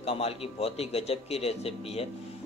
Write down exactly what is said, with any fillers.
कमाल की बहुत ही गजब की रेसिपी है।